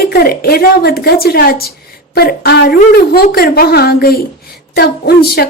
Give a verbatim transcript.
कर एरावत गजराज पर आरूढ़ होकर वहां गई। तब उन शख्स